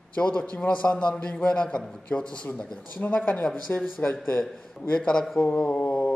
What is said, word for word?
ちょうど木村さんのあのリンゴ屋なんかでも共通するんだけど、口の中には微生物がいて、上からこう